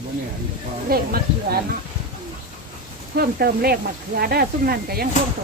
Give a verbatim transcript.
เลขมะเขือเนาะเพิ่มเติมเลขมะเขือได้ซุ่มนั่นก็ยังคง